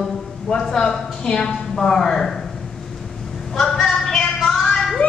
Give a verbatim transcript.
What's up, Camp Bar? What's up, Camp Bar?